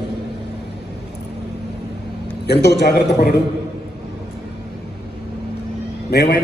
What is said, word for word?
ఎంతో జాగ్రత్త పరుడు. మేమైనా